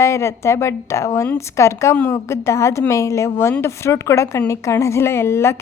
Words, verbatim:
ಇರುತ್ತೆ. But once ಕರ್ಕ ಮುಗಿದಾದ್ಮೇಲೆ ಒಂದು ಫ್ರೂಟ್ ಕೂಡ ಕಣ್ಣಿಗೆ ಕಾಣೋದಿಲ್ಲ, ಎಲ್ಲ